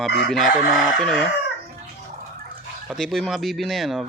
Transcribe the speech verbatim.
Mga bibi natin mga Pinoy, oh. Pati po yung mga bibi na yan, oh.